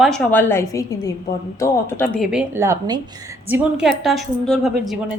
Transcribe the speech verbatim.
সবার লাইফেই কিন্তু ইম্পর্টেন্ট। তো অতটা ভেবে লাভ নেই, জীবনকে একটা সুন্দরভাবে জীবনে